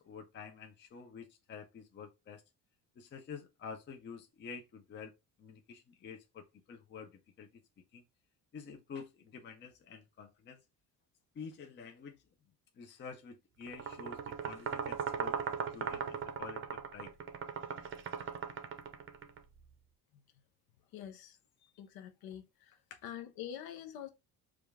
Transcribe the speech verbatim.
over time and show which therapies work best. Researchers also use A I to develop communication aids for people who have difficulty speaking. This improves independence and confidence. Speech and language research with A I shows technology can support inclusion and the quality of life. Yes, exactly. And A I is also